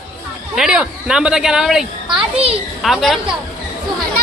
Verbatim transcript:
Ready हो? नाम बता, क्या नाम है भाई? आपका नाम?